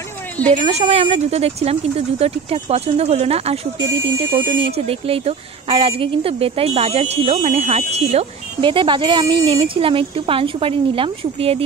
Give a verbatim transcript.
বেরোনোর সময় আমরা জুতো দেখছিলাম, কিন্তু জুতো ঠিকঠাক পছন্দ হলো না। আর সুপ্রিয়া দিয়ে তিনটে কৌটো নিয়েছে, দেখলেই তো। আর আজকে কিন্তু বেতাই বাজার ছিল, মানে হাট ছিল। বেতাই বাজারে আমি নেমেছিলাম, একটু পান সুপারি নিলাম। সুপ্রিয়া